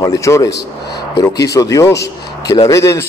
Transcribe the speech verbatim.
malhechores, pero quiso Dios que la redención